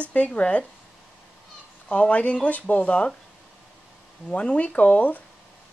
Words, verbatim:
Big Red, all white English Bulldog, one week old.